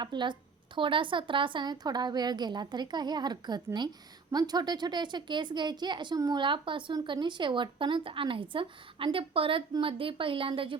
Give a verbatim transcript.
आपला थोडासा त्रास आणि थोडा वेळ गेला तरी काही हरकत नाही. मग छोटे छोटे असे केस घ्यायचे, असे मुळापासून कधी शेवटपर्यंत आणायचं आणि ते परत मध्ये पहिल्यांदा जी